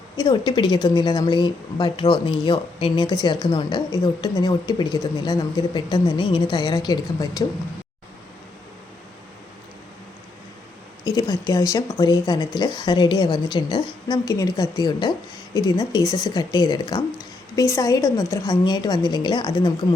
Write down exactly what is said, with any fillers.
ഇത് ഒട്ടിപ്പിടിക്കത്തൊന്നുമില്ല. നമ്മൾ ഈ ബട്ടറോ നെയ്യോ എണ്ണയൊക്കെ ചേർക്കുന്നതുകൊണ്ട് ഇത് ഒട്ടും തന്നെ ഒട്ടിപ്പിടിക്കത്തൊന്നുമില്ല. നമുക്കിത് പെട്ടെന്ന് തന്നെ ഇങ്ങനെ തയ്യാറാക്കി എടുക്കാൻ പറ്റും. ഇതിപ്പോൾ അത്യാവശ്യം ഒരേ കനത്തിൽ റെഡിയായി വന്നിട്ടുണ്ട്. നമുക്കിനി ഒരു കത്തി കൊണ്ട് ഇതിൽ നിന്ന് പീസസ് കട്ട് ചെയ്തെടുക്കാം. ഇപ്പോൾ ഈ സൈഡൊന്നും അത്ര ഭംഗിയായിട്ട് വന്നില്ലെങ്കിൽ അത് നമുക്ക്